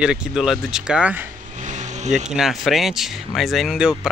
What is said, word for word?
Aqui do lado de cá e aqui na frente, mas aí não deu pra